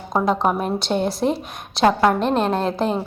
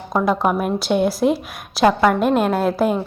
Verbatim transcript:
తప్పకుండా కామెంట్ చేసి చెప్పండి. నేనైతే ఇంకా